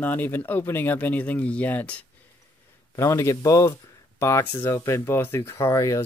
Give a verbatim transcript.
Not even opening up anything yet. But I want to get both boxes open, both Lucarios.